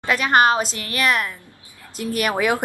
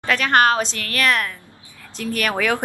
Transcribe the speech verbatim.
大家好，我是妍妍，今天我又回